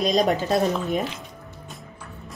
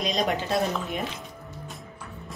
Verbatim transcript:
बटाटा घालून घेऊया.